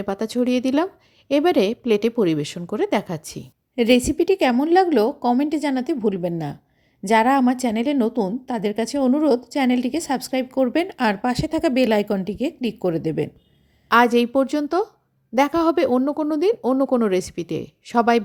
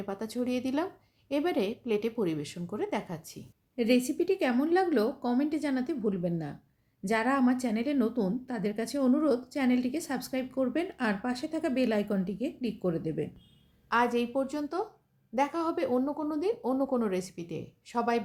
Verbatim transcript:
পাতা ছড়িয়ে দিলাম। এবারে প্লেটে পরিবেশন করে দেখাচ্ছি। রেসিপিটি কেমন লাগলো কমেন্টে জানাতে ভুলবেন না। যারা আমার চ্যানেলে নতুন তাদের কাছে অনুরোধ, চ্যানেলটিকে সাবস্ক্রাইব করবেন আর পাশে থাকা বেল আইকনটিকে ক্লিক করে দেবেন। আজ এই পর্যন্ত, দেখা হবে অন্য কোনো দিন অন্য কোনো রেসিপিতে। সবাই